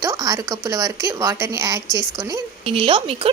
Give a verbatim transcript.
ఆరు కప్పుల వరకు వాటర్ని యాడ్ చేసుకొని దీనిలో మీకు